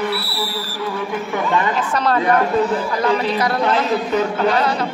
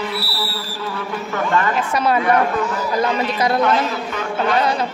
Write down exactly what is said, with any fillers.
Ya sama Allah, Allah menjadikan Allah